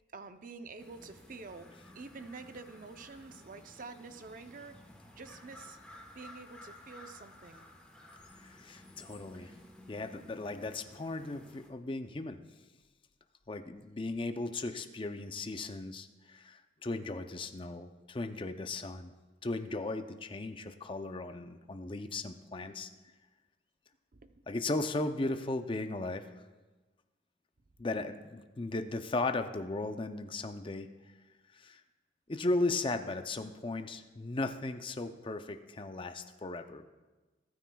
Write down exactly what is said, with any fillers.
Um, being able to feel even negative emotions like sadness or anger, just miss being able to feel something. Totally. Yeah, that, that, like that's part of, of being human. Like being able to experience seasons, to enjoy the snow, to enjoy the sun, to enjoy the change of color on, on leaves and plants. Like it's also beautiful being alive. That uh, the, the thought of the world ending someday, it's really sad, but at some point, nothing so perfect can last forever.